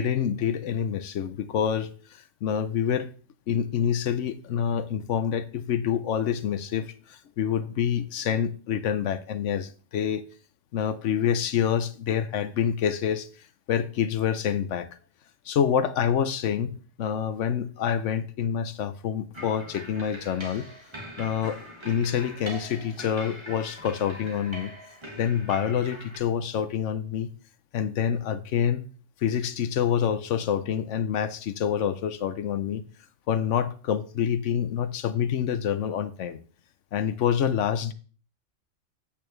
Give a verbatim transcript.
didn't did any mischief because uh, we were in initially uh, informed that if we do all these mischiefs we would be sent return back. And yes, they uh, previous years there had been cases where kids were sent back. So what I was saying, uh, when I went in my staff room for checking my journal, uh, initially chemistry teacher was shouting on me, then biology teacher was shouting on me, and then again physics teacher was also shouting and maths teacher was also shouting on me for not completing not submitting the journal on time. And it was the last